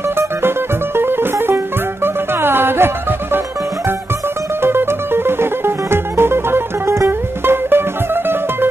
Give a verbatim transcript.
(no speech)